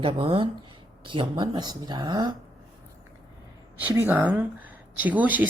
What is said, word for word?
정답은 D형만 맞습니다. 십이 강 지구 시스템